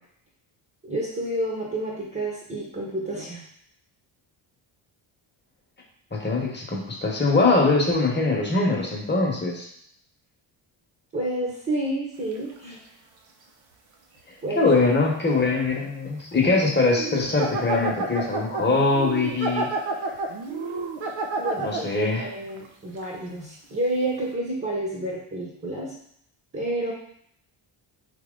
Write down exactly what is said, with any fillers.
Yo estudio matemáticas y computación. Matemáticas y computación. ¡Wow! Debe ser una genia de los números, entonces. Pues sí, sí. Qué Pues, bueno, qué bueno, mira. ¿Y qué haces para estresarte generalmente? ¿Tienes algún hobby? No bueno, sé. tengo varios. Yo diría que el principal es ver películas, pero